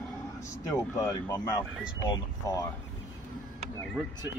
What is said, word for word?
Still burning, my mouth is on fire. Now, route to